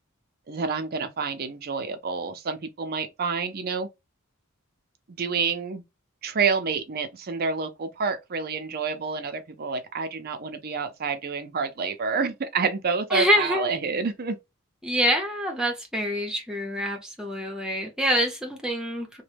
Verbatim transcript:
that I'm gonna find enjoyable. Some people might find, you know, doing trail maintenance in their local park really enjoyable, and other people are like, I do not want to be outside doing hard labor. And both are valid. Yeah, that's very true. Absolutely. Yeah, there's something f-